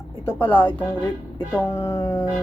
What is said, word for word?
ito pala, itong itong